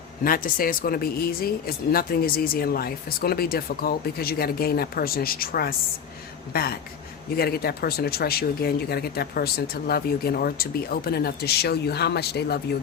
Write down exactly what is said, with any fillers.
Not to say it's going to be easy. It's, nothing is easy in life. It's going to be difficult because you got to gain that person's trust back. You got to get that person to trust you again. You got to get that person to love you again, or to be open enough to show you how much they love you